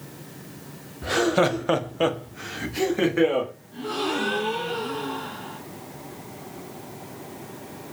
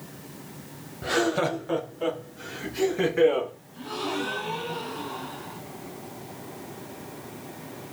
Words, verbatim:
Yeah.